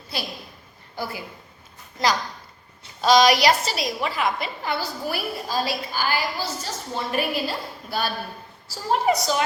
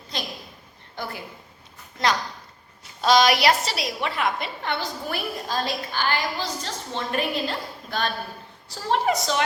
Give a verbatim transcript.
thing. Okay. Now, uh, yesterday what happened? I was going, uh, like I was just wandering in a garden. So what I saw